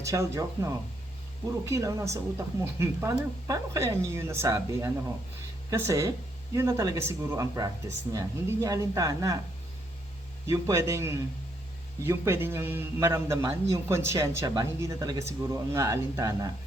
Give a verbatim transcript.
Child joke, no? Puro kill ang nasa utak mo. paano, paano kaya niyo yun nasabi? Ano ho? Kasi, yun na talaga siguro ang practice niya. Hindi niya alintana. Yung pwedeng, yung pwedeng niyang maramdaman, yung konsyensya ba, hindi na talaga siguro ang alintana.